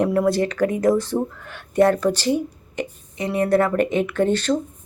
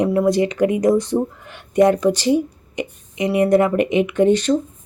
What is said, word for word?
એમને જ એડ કરી દઉં છું। ત્યાર પછી એની અંદર આપણે એડ કરીશું